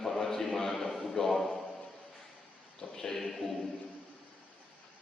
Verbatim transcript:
นครราชสีมากับอุดรกับชัยภูมิ